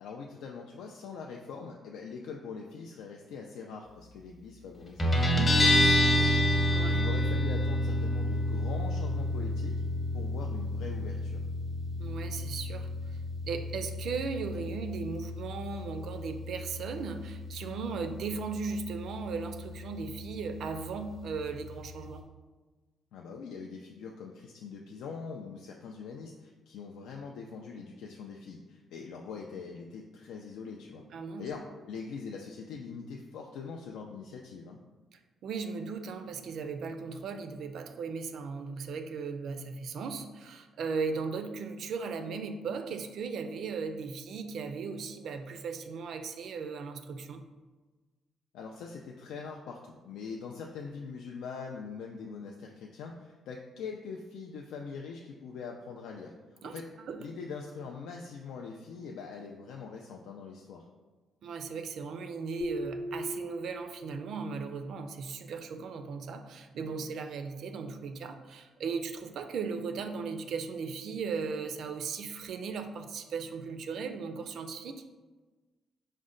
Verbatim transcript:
Alors oui, totalement. Tu vois, sans la réforme, eh ben, l'école pour les filles serait restée assez rare parce que l'Église favorise. Il aurait fallu attendre certainement de grands changements politiques pour voir une vraie ouverture. Ouais, c'est sûr. Et est-ce qu'il y aurait eu des mouvements ou encore des personnes qui ont euh, défendu justement euh, l'instruction des filles avant euh, les grands changements? Ah bah oui, il y a eu des figures comme Christine de Pisan ou certains humanistes qui ont vraiment défendu l'éducation des filles. Et leur voix était, elle était très isolée, tu vois. Ah mince. D'ailleurs, l'Église et la société limitaient fortement ce genre d'initiative, hein. Oui, je me doute, hein, parce qu'ils n'avaient pas le contrôle, ils devaient pas trop aimer ça, hein, donc c'est vrai que, bah, ça fait sens. Heu et dans d'autres cultures à la même époque, est-ce qu'il y avait, heu, des filles qui avaient aussi, bah, plus facilement accès, heu, à l'instruction? Alors ça, c'était très rare partout. Mais dans certaines villes musulmanes ou même des monastères chrétiens, tu as quelques filles de familles riches qui pouvaient apprendre à lire. En Ah, c'est fait, top! l'idée d'instruire massivement les filles, eh ben, elle est vraiment récente hein, dans l'histoire. Ouais, c'est vrai que c'est vraiment une idée, heu, assez nouvelle, hein, finalement, hein, malheureusement, hein. C'est super choquant d'entendre ça, mais bon, c'est la réalité dans tous les cas et tu trouves pas que le retard dans l'éducation des filles, heu, ça a aussi freiné leur participation culturelle ou encore scientifique?